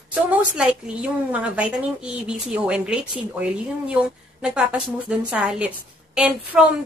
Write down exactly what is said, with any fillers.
So, most likely, yung mga vitamin E, B C O, and grapeseed oil, yun yung nagpapasmooth dun sa lips. And from